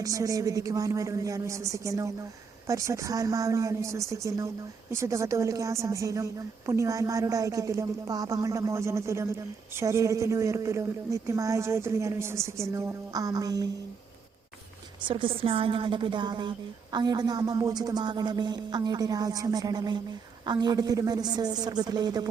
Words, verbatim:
മരിച്ചവരെ വിധിക്കുവാൻ വരുമെന്ന് ഞാൻ വിശ്വസിക്കുന്നു. പരിശുദ്ധാത്മാവിനെ ഞാൻ വിശ്വസിക്കുന്നു. വിശുദ്ധ കത്തോലിക്കാ സഭയിലും പുണ്യവാന്മാരുടെ ഐക്യത്തിലും പാപങ്ങളുടെ മോചനത്തിലും ശരീരത്തിന്റെ ഉയർപ്പിലും നിത്യമായ ജീവിതത്തിൽ ഞാൻ വിശ്വസിക്കുന്നു. ആമേൻ. സ്വർഗ്ഗസ്ഥനായ ഞങ്ങളുടെ പിതാവേ, അങ്ങയുടെ നാമം പൂജിതമാകണമേ. അങ്ങയുടെ രാജ്യം വരണമേ. അങ്ങയുടെ തിരുമനസ്സ് സ്വർഗ്ഗത്തിലേതുപോലെ